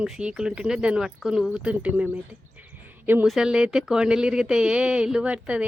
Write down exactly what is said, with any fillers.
సీకులు ఉంటుండే దాన్ని పట్టుకొని ఊగుతుంటే మేమైతే ఈ ముసళ్ళు అయితే కొండలు ఇరిగితే ఏ ఇల్లు పడుతుంది